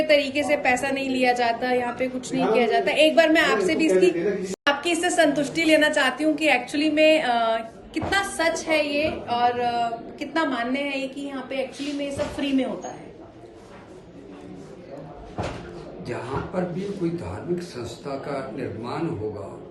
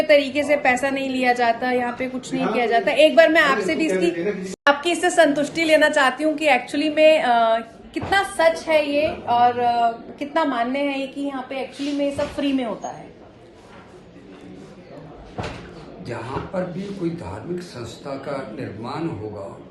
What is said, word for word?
तरीके से पैसा नहीं लिया जाता, यहाँ पे कुछ नहीं किया जाता। एक बार मैं आपसे भी इसकी आपकी इससे संतुष्टि लेना चाहती हूँ कि एक्चुअली में आ, कितना सच है ये और आ, कितना मान्य है कि यहाँ पे एक्चुअली में सब फ्री में होता है। जहाँ पर भी कोई धार्मिक संस्था का निर्माण होगा